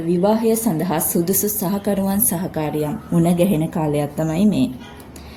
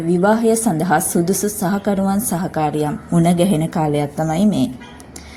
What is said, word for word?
විවාහය සඳහා සුදුසු සහකරුවන් සහකාරියන් මුණ ගැහෙන කාලයක් තමයි මේ.